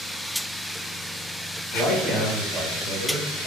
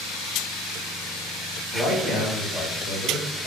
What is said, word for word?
Right now is October.